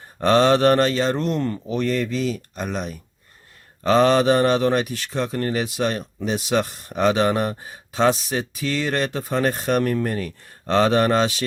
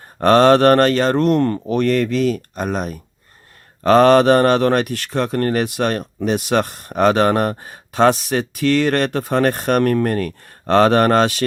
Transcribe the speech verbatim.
Adana yarum oyevi alay. Adana Adonai tishkakni nesach. Adana tasetir et fanecha mimeni. Adana